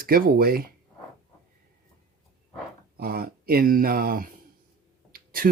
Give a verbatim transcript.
giveaway uh, in uh,